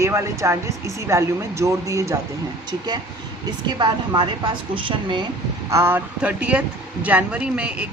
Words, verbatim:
ये वाले चार्जेस इसी वैल्यू में जोड़ दिए जाते हैं, ठीक है। इसके बाद हमारे पास क्वेश्चन में थर्टियथ जनवरी में एक